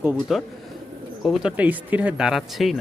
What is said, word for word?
কবুতর কবুতরটা স্থির হয়ে দাঁড়াচ্ছেই না।